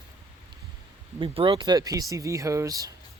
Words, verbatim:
We broke that P C V hose